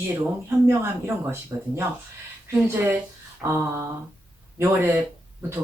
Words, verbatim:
지혜로움, 현명함 이런 것이거든요. 그럼 이제 어, 묘월에부터